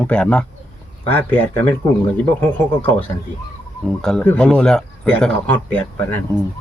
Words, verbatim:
แปดเนาะฝาแปดก็เป็นกลุ่มกันที่บ่หกหกก็เก่าสันติอืมก็บ่รู้แล้วแปดออกฮอดแปดปานนั้น